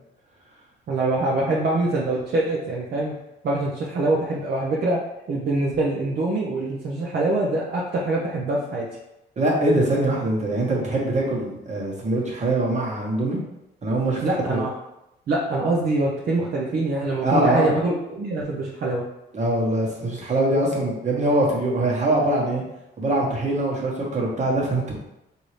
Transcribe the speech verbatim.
انا بح- بحب اعمل سندوتشات يعني فاهم. بعمل سندوتشات حلاوه، بحب أوي على فكره. بالنسبه للاندومي والسندوتشات الحلاوه ده اكتر حاجه بحبها في حياتي. لا ايه ده، ثانيه واحده، انت يعني انت بتحب تاكل آه، سندوتش حلاوه مع اندومي؟ انا اول مره اشوف حد لا كده. انا لا انا قصدي وقتين مختلفين يعني. لما اه اكون جعان اه. باكل اندومي انا سندوتشات حلاوه. اه والله سندوتش الحلاوه دي اصلا يا ابني هو في اليوم، هي الحلاوه عباره عن ايه؟ عباره عن طحينه وشويه سكر وبتاع ده، فانت